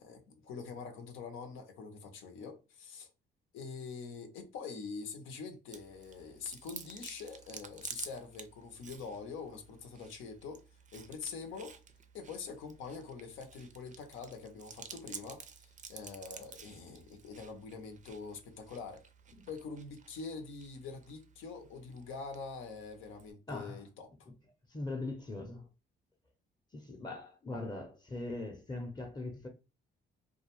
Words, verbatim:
eh, quello che mi ha raccontato la nonna è quello che faccio io. E, e poi semplicemente si condisce, eh, si serve con un figlio d'olio, una spruzzata d'aceto e il prezzemolo, e poi si accompagna con le fette di polenta calda che abbiamo fatto prima, eh, e- ed è un abbinamento spettacolare. Poi con un bicchiere di verdicchio o di Lugana è veramente Ah, il top. ok. Sembra delizioso. Sì, sì, ma guarda, se, se è un piatto che ti fa